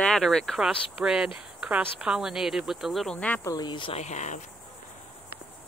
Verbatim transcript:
that, or it crossbred, cross-pollinated with the little Napoles I have.